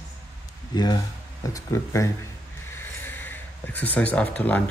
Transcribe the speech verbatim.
Yeah, that's good, baby. Exercise after lunch.